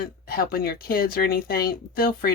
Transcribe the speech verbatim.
helping your kids or anything, feel free